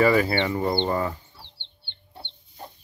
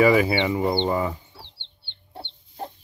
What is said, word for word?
the other hand will uh,